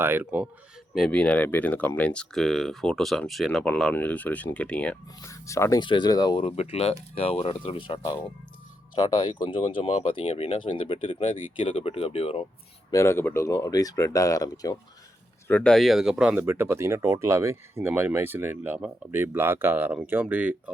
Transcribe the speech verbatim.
ஆயிருக்கும். மேபி நிறைய பேர் இந்த கம்ப்ளைண்ட்ஸ்க்கு ஃபோட்டோஸ் அனுப்பிச்சு என்ன பண்ணலாம் அப்படின்னு சொல்லி சொல்யூஷன் கேட்டிங்க. ஸ்டார்டிங் ஸ்டேஜில் ஏதாவது ஒரு பெட்டில் ஏதாவது ஒரு இடத்துல அப்படி ஸ்டார்ட் ஆகும். ஸ்டார்ட் ஆகி கொஞ்சம் கொஞ்சமாக பார்த்திங்க அப்படின்னா, ஸோ இந்த பெட்டு இருக்குன்னா இதுக்கு கீழே இருக்க பெட்டுக்கு அப்படியே வரும், மேலே இருக்க பெட்டு வரும், அப்படியே ஸ்ப்ரெட் ஆக ஆரம்பிக்கும். ஸ்ப்ரெட் ஆகி அதுக்கப்புறம் அந்த பெட்டை பார்த்திங்கன்னா டோட்டலாகவே இந்த மாதிரி மைசில் இல்லாமல் அப்படியே பிளாக் ஆக ஆரம்பிக்கும். அப்படியே